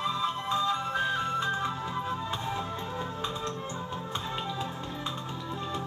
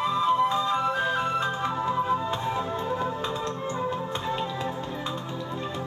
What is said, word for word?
(no speech)